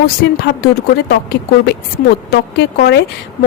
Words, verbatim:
মসৃণ ভাব দূর করে ত্বককে করবে স্মুথ, ত্বককে করে